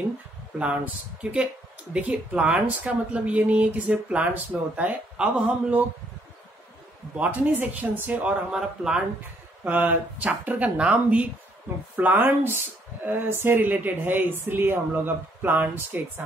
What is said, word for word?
In plants, क्योंकि देखिए plants का मतलब ये नहीं है कि सिर्फ प्लांट्स में होता है। अब हम लोग बॉटनी सेक्शन से, और हमारा प्लांट चैप्टर का नाम भी प्लांट्स से रिलेटेड है, इसलिए हम लोग अब प्लांट्स के एग्जाम